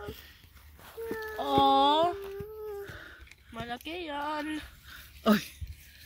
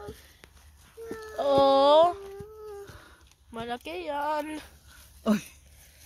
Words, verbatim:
Oh, malaki yan. Oy.